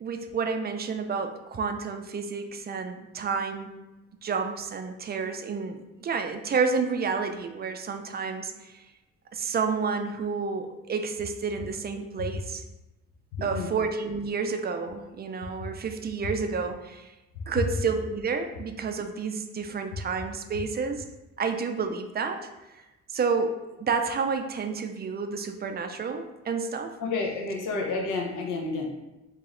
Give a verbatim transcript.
with what I mentioned about quantum physics and time jumps and tears in, yeah, tears in reality, where sometimes someone who existed in the same place uh, forty years ago, you know, or fifty years ago, could still be there because of these different time spaces. I do believe that. So that's how I tend to view the supernatural and stuff. Okay, okay, sorry. Again, again, again.